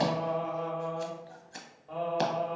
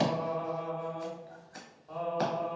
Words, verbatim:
(no speech)